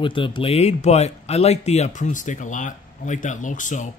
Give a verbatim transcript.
with the blade, but I like the uh, prune stick a lot. I like that look, so